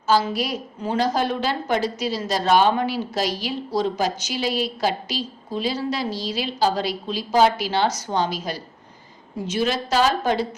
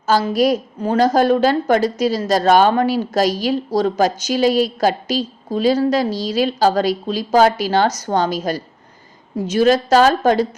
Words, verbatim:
அங்கே முனகளுடன் படுத்திருந்த ராமனின் கையில் ஒரு பச்சிலையை கட்டி குளிர்ந்த நீரில் அவரை குளிப்பாட்டினார் சுவாமிகள். ஜுரத்தால் படுத்து